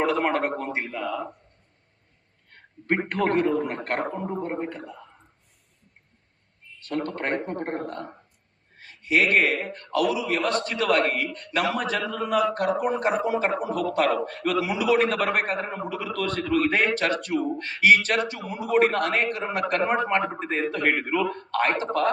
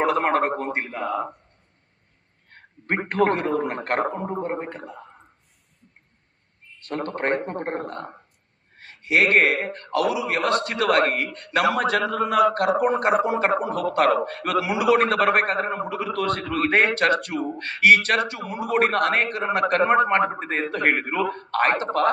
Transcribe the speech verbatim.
ದೊಡ್ಡದು ಮಾಡಬೇಕು ಅಂತಿಲ್ಲ, ಬಿಟ್ಟು ಹೋಗಿರೋರ್ನ ಕರ್ಕೊಂಡು ಬರಬೇಕಲ್ಲ. ಸ್ವಲ್ಪ ಪ್ರಯತ್ನ ಪಡರಲ್ಲ. ಹೇಗೆ ಅವರು ವ್ಯವಸ್ಥಿತವಾಗಿ ನಮ್ಮ ಜನರನ್ನ ಕರ್ಕೊಂಡು ಕರ್ಕೊಂಡು ಕರ್ಕೊಂಡು ಹೋಗ್ತಾರೋ. ಇವತ್ತು ಮುಂಡಗೋಡಿಂದ ಬರ್ಬೇಕಾದ್ರೆ ನಮ್ಮ ಹುಡುಗರು ತೋರಿಸಿದ್ರು, ಇದೇ ಚರ್ಚು ಈ ಚರ್ಚು ಮುಂಡಗೋಡಿನ ಅನೇಕರನ್ನ ಕನ್ವರ್ಟ್ ಮಾಡಿಬಿಟ್ಟಿದೆ ಅಂತ ಹೇಳಿದ್ರು. ಆಯ್ತಪ್ಪ,